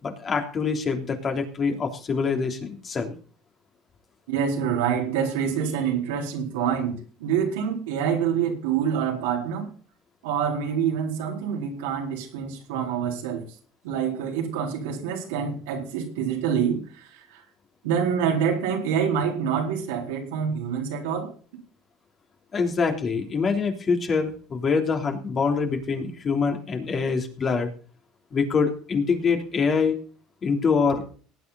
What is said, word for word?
but actively shape the trajectory of civilization itself. Yes, you're right. This raises an interesting point. Do you think A I will be a tool or a partner? Or maybe even something we can't distinguish from ourselves? Like, uh, if consciousness can exist digitally, then at that time A I might not be separate from humans at all. Exactly. Imagine a future where the hun- boundary between human and A I is blurred. We could integrate A I into our